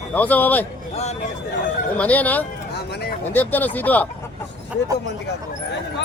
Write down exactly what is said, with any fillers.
నమస్తే బాబాయ్, మనీనా ఎంత చెప్తాను సీతువా?